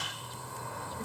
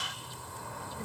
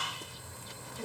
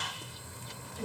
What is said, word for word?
(no speech)